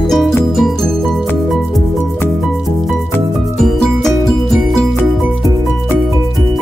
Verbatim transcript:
(no speech)